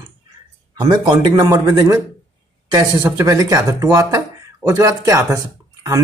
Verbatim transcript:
हमें counting number में देखना कैसे, सबसे पहले क्या आता है, टू आता है, उसके बाद क्या आता है,